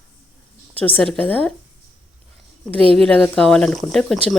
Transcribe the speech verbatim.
చూసారు కదా, గ్రేవీ లాగా కావాలనుకుంటే కొంచెం